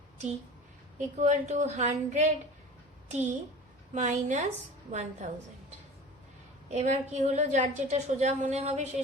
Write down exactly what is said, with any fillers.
t equal to one hundred t minus one thousand. এবার কি হলো, যার যেটা সোজা মনে হবে সে